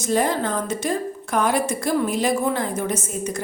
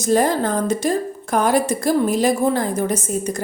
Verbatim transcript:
இதில் நான் வந்துட்டு காரத்துக்கு மிளகும் நான் இதோட சேர்த்துக்கிறேன்.